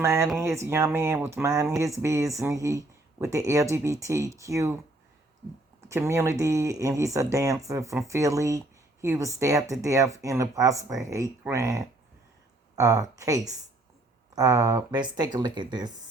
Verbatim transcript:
minding his young man was minding his business, and he with the L G B T Q community, and he's a dancer from Philly. He was stabbed to death in a possible hate crime uh, case. Uh, let's take a look at this.